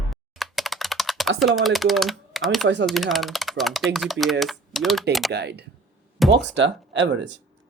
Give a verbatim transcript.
আসসালামু আলাইকুম, আমি Faisal Jihan from take GPS, your take guide. বক্সটা অ্যাভারেজ,